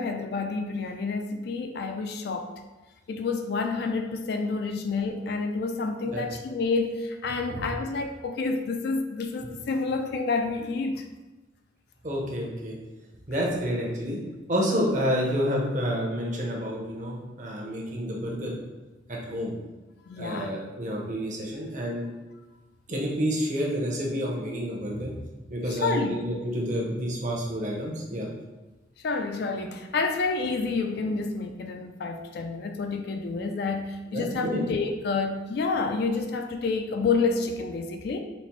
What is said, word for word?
Hyderabadi biryani recipe, I was shocked. It was one hundred percent original and it was something that she made and I was like, okay, this is this is the similar thing that we eat. Okay, okay. That's great actually. Also, uh, you have uh, mentioned about, you know, uh, making the burger at home Yeah. uh, in our previous session. And can you please share the recipe of making a burger? Because I'm Surely. little into the these fast food items. Yeah. Surely, surely. And it's very easy. You can just make it in five to ten minutes. What you can do is that you just That's have to great. take, uh, yeah, you just have to take a boneless chicken basically.